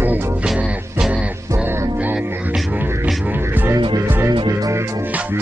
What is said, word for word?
four, five, five, five, I'ma drink, drink, over, over,